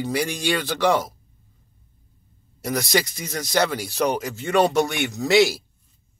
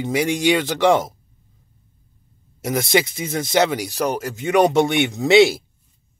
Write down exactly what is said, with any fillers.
many years ago in the sixties and seventies. So if you don't believe me,